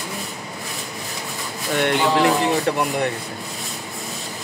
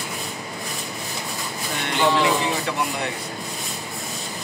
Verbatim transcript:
ব্লিঙ্কিংটা বন্ধ হয়ে গেছে।